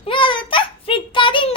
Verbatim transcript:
ഫ്രിത്താദി